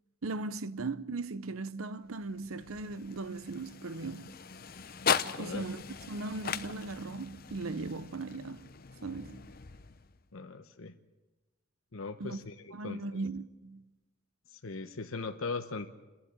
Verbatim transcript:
La bolsita ni siquiera estaba tan cerca de donde se nos perdió. O sea, una persona honesta la agarró y la llevó para allá, ¿sabes? Ah, sí. No, pues No sí, sé cómo lo entonces, lleve. sí, sí se nota bastante.